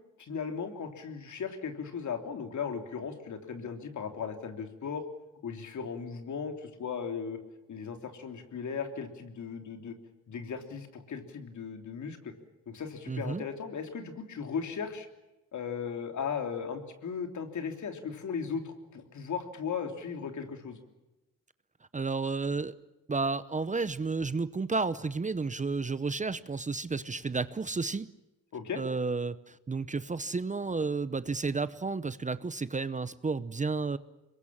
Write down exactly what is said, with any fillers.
Finalement, quand tu cherches quelque chose à apprendre, donc là, en l'occurrence, tu l'as très bien dit par rapport à la salle de sport, aux différents mouvements, que ce soit, heu, les insertions musculaires, quel type de de de d'exercice pour quel type de de muscle. Donc ça, c'est super Mmh. intéressant. Mais est-ce que du coup, tu recherches, heu, à, heu, un petit peu t'intéresser à ce que font les autres pour pouvoir, toi, suivre quelque chose? Alors, heu, bah, en vrai, je me je me «compare» entre guillemets, donc je je recherche, je pense aussi parce que je fais de la course aussi. OK, Heu, donc, heu, forcément, heu, bah, tu essayes d'apprendre parce que la course, c'est quand même un sport bien,